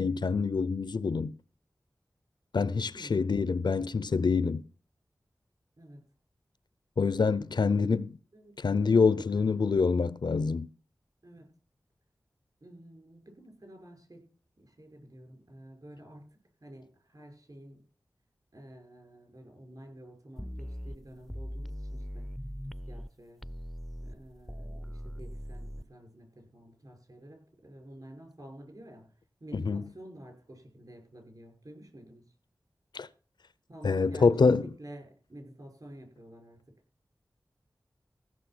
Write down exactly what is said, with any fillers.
Kendi yolunuzu bulun. Ben hiçbir şey değilim, ben kimse değilim. Evet. O yüzden kendini, kendi yolculuğunu buluyor olmak lazım. Evet. Hmm, Bir de mesela ben şey şey de biliyorum. Ee, böyle artık hani her şeyin ee, böyle online bir ortama geçtiği bir dönemde olduğumuz için işte psikiyatri, ee, işte diyetisyen mesela hizmetleri falan bu tarz şeyler hep ee, online'dan sağlanabiliyor ya. Hı hı. Meditasyon da artık o şekilde yapılabiliyor. Duymuş muydunuz? Tamamen Ee, topla gerçeklikle meditasyon yapıyorlar artık.